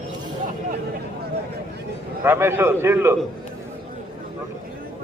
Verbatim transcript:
Ramesh సీడ్లు